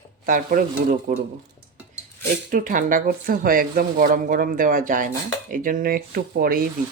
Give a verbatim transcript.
তারপরে গুঁড়ো করব। একটু ঠান্ডা করতে হয়, একদম গরম গরম দেওয়া যায় না, এই জন্য একটু পরেই দিই।